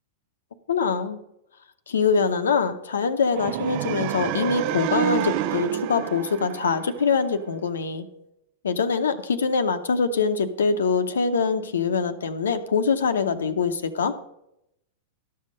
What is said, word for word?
그렇구나. 기후변화나 자연재해가 심해지면서 이미 동반하지 못한 추가 보수가 자주 필요한지 궁금해. 예전에는 기준에 맞춰서 지은 집들도 최근 기후변화 때문에 보수 사례가 늘고 있을까?